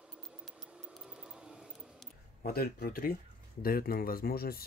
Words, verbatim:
Модель Pro три дает нам возможность